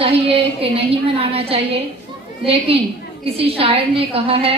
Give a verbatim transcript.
चाहिए कि नहीं मनाना चाहिए, लेकिन किसी शायर ने कहा है